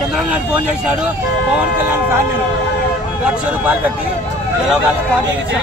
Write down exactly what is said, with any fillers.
Chandrababu phone చేశాడు, Pawan Kalyan fan నేను లక్ష రూపాయలు పెట్టి గెలవగానే పార్టీ